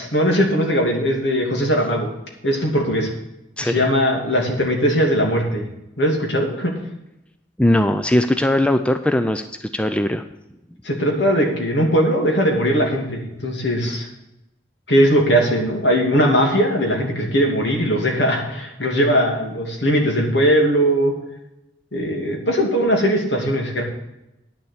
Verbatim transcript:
No, no es cierto, no es de Gabriel, es de José Saramago. Es un portugués. Se Sí. llama Las intermitencias de la muerte. ¿Lo has escuchado? No, sí he escuchado el autor, pero no he escuchado el libro. Se trata de que en un pueblo deja de morir la gente. Entonces, ¿qué es lo que hace, no? Hay una mafia de la gente que se quiere morir y los deja, los lleva a los límites del pueblo. Eh, pasan toda una serie de situaciones, cara.